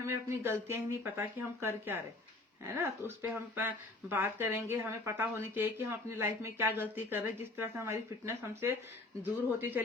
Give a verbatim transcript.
हमें अपनी गलतियां ही नहीं पता कि हम कर क्या रहे, है ना। तो उस पर हम बात करेंगे। हमें पता होनी चाहिए कि हम अपनी लाइफ में क्या गलती कर रहे हैं, जिस तरह से हमारी फिटनेस हमसे दूर होती चली